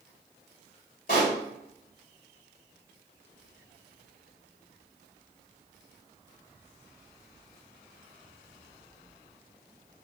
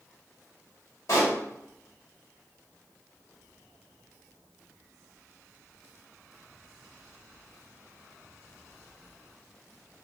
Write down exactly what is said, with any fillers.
(no speech)